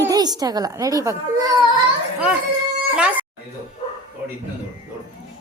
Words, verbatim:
ಇದು ಇಷ್ಟ ಆಗಲ್ಲ. ನಡಿ ಇವಾಗ.